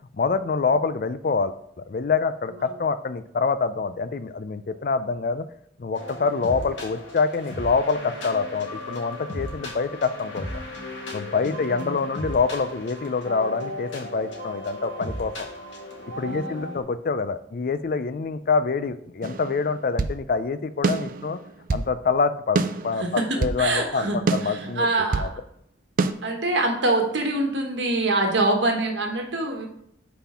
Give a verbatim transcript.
మొదట నువ్వు లోపలికి వెళ్ళిపోవాలి. వెళ్ళాక అక్కడ కష్టం అక్కడ నీకు తర్వాత అర్థమవుతాయి. అంటే అది మేము చెప్పినా అర్థం కాదు. నువ్వు ఒక్కసారి లోపలికి వచ్చాకే నీకు లోపల కష్టాలు అర్థమవుతాయి. ఇప్పుడు నువ్వు అంతా చేసింది బయట కష్టం కోసం. నువ్వు బయట ఎండలో నుండి లోపలకు ఏసీలోకి రావడానికి చేసిన ప్రయత్నం ఇదంతా పని కోసం. ఇప్పుడు ఏసీలోకి వచ్చావు కదా, ఈ ఏసీలో ఎన్ని ఇంకా వేడి ఎంత వేడి ఉంటుంది అంటే నీకు ఆ ఏసీ కూడా నీకు అంత తల్లార్చి పడలేదు అని చెప్పి అనుకుంటారు. అంటే అంత ఒత్తిడి ఉంటుంది ఆ జాబ్ అని అన్నట్టు